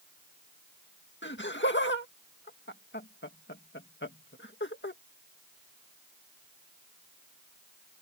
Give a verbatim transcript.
(no speech)